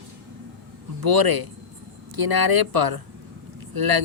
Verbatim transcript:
बोरे किनारे पर लगे